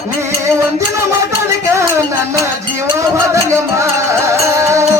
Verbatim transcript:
ನೀ ಒಂದಿನ ಮಾತಾಡಿಕ ನನ್ನ ಜೀವ ಹೋದಂಗಮ್ಮ.